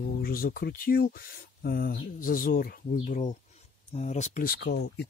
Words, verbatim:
Уже закрутил, зазор выбрал, расплескал и